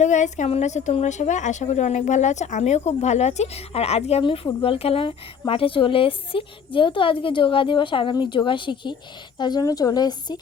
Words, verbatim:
তো গাইস কেমন আছো তোমরা সবাই? আশা করি অনেক ভালো আছো, আমিও খুব ভালো আছি। আর আজকে আমি ফুটবল খেলার মাঠে চলে এসেছি, যেহেতু আজকে যোগা দিবস আর আমি যোগা শিখি, তার জন্য চলে এসেছি।